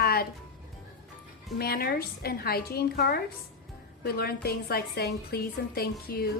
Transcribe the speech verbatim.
had manners and hygiene cards. We learned things like saying please and thank you,